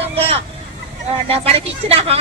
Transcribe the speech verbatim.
Enggak, dapat picture dah.